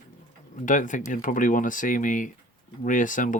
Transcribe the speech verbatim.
don't think you'd probably want to see me reassemble